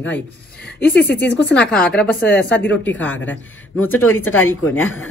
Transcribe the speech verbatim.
इसी इसी चीज कुछ ना खा कर बस सादी रोटी खा कर नु चटोरी चटारी को